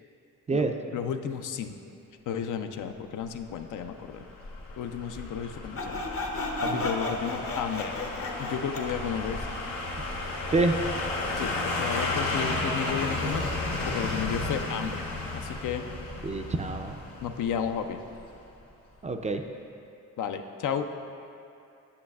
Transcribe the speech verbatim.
Los últimos sí, los hizo de mechada, porque eran cincuenta, ya me acordé. Los últimos cinco los hizo de mechada. Papi, pero yo tengo hambre. Yo creo que voy a comer eso. ¿Sí? Sí, creo que yo me voy a comer, porque me dio fe hambre. Así que... Sí, chao. Nos pillamos, papi. Ok. Vale, chao.